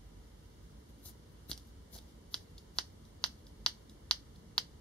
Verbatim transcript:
(no speech)